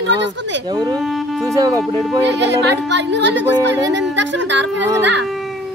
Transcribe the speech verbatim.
ఎవరు చూసావు అప్పుడు ఎడిపోయాడు